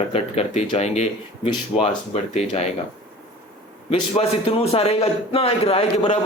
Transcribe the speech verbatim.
प्रकट करते जाएंगे, विश्वास बढ़ते जाएगा। विश्वास इतनू सा रहेगा, इतना एक राय के बराबर